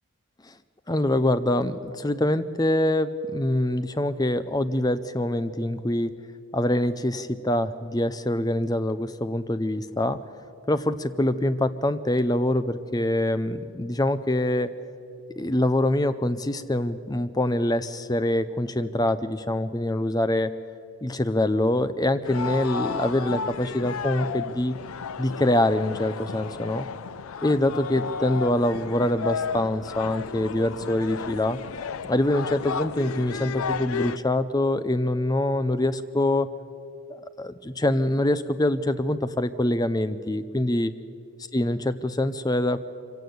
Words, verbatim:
Allora guarda, solitamente, mhmm, diciamo che ho diversi momenti in cui avrei necessità di essere organizzato da questo punto di vista, però forse quello più impattante è il lavoro perché, mhmm, diciamo che il lavoro mio consiste un un po' nell'essere concentrati, diciamo, quindi nell'usare il cervello e anche nell'avere la capacità comunque di di creare in un certo senso, no, e dato che tendo a lavorare abbastanza, anche diverse ore di fila, arrivo in un certo punto in cui mi sento proprio bruciato e non ho non riesco uhm, c cioè non riesco più ad un certo punto a fare i collegamenti. Quindi sì, in un certo senso è da